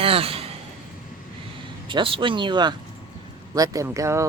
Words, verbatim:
Uh, just when you uh, let them go